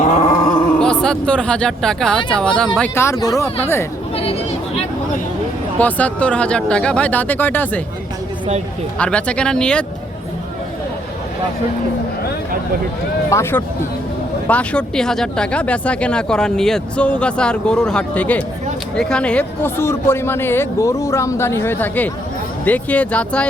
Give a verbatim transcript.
পঁচাত্তর হাজার টাকা চাওয়া দাম। ভাই কার গরু আপনাদের? পঁচাত্তর হাজার টাকা। ভাই দাঁতে কয়টা আছে? আর বেচা কেনার নিয়ত? বাষট্টি বাষট্টি হাজার টাকা বেচা কেনা করার নিয়ত চৌগাছার গরুর হাট থেকে। এখানে প্রচুর পরিমাণে গরুর আমদানি হয়ে থাকে, দেখে যাচাই